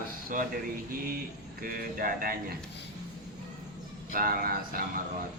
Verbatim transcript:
Sodrihi ke dadanya salah samarot